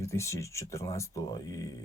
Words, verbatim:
дві тисячі чотирнадцятого і